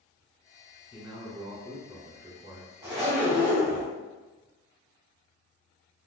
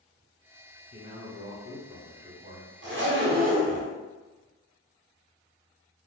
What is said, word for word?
The amount of raw food products required